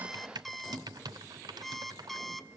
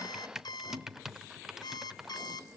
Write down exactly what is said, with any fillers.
(no speech)